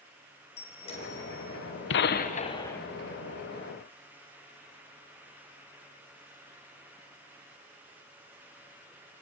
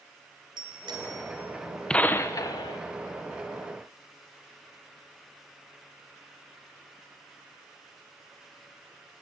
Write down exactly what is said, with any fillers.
(no speech)